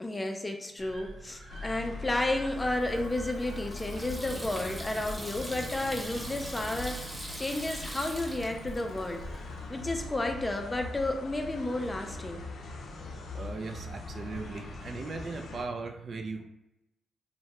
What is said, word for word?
Yes, it's true. And flying or invisibility changes the world around you, but a useless power changes how you react to the world, which is quieter but uh, maybe more lasting. Uh, yes, absolutely. And imagine a power where you